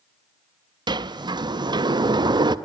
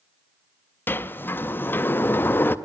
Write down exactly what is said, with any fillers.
(no speech)